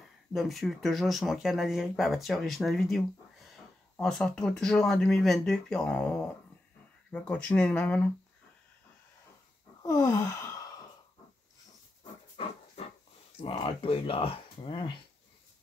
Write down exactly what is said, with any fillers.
de me suivre toujours sur mon canal Éric Pavati Original Vidéo. On se retrouve toujours en deux mille vingt-deux, puis on... je vais continuer de même. Oh. Bon, toi là. Hein?